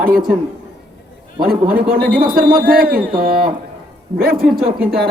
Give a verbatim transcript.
দাঁড়িয়েছেন বলে বহনি করলেন ডিবক্সের মধ্যে, কিন্তু রেফারির চোখ কিন্তু